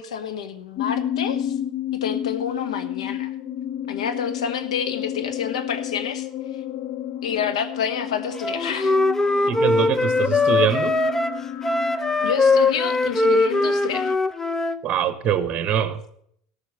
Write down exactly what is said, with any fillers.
examen el martes y también tengo uno mañana. Mañana tengo examen de investigación de operaciones y la verdad todavía me falta estudiar. ¿Y qué es lo que tú estás estudiando? Yo estudio ingeniería industrial. ¡Wow! ¡Qué bueno!